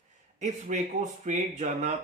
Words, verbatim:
इस रे को स्ट्रेट जाना